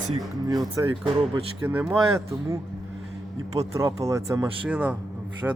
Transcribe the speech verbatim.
Ні оцеї коробочки немає, тому і потрапила ця машина вже